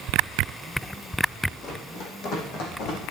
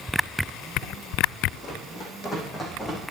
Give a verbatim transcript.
(no speech)